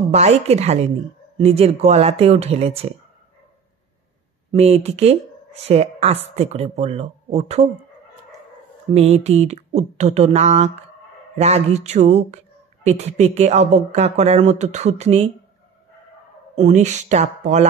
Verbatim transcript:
বাইকে ঢালেনি, নিজের গলাতেও ঢেলেছে। মেয়েটিকে সে আস্তে করে বলল, ওঠো। মেয়েটির উদ্ধত নাক, রাগী চোখ, পৃথিবীকে অবজ্ঞা করার মতো থুতনি, উনিশটা পলা